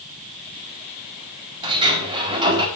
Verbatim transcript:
(no speech)